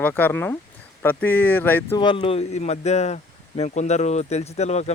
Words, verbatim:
కారణం ప్రతి రైతు వాళ్ళు ఈ మధ్య మేము కొందరు తెలిసి తెలవక